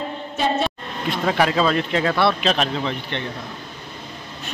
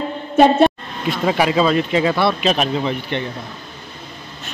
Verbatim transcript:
चर्चा। किस तरह कार्यक्रम आयोजित किया गया था और क्या कार्यक्रम आयोजित किया गया था?